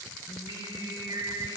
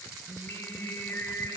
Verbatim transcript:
(no speech)